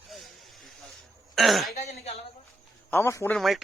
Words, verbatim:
আমার ফোনের মাইক